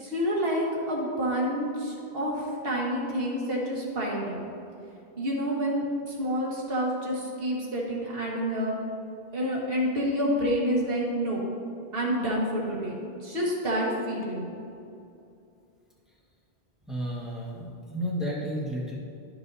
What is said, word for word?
It's, you know, like a bunch of tiny things that just piled up. You know, when small stuff just keeps getting adding up, you know, until your brain is like, no, I'm done for today. It's just that feeling. Uh, you know that is literally